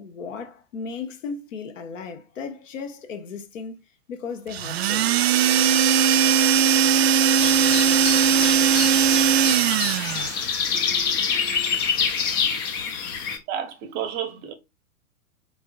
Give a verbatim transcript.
what makes them feel alive. They're just existing because they have to. That's because of the